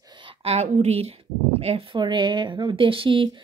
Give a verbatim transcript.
Uh, urir. F for uh, deshi